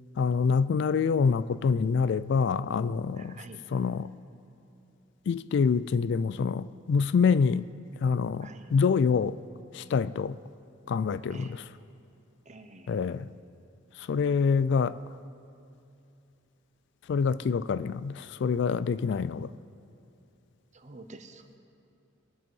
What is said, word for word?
あの亡くなるようなことになれば、あのはい、その生きているうちにでもその娘にあのはい、贈与したいと考えているんです。ええ、ええ、ええ、それがそれが気がかりなんです。それができないのが。そうです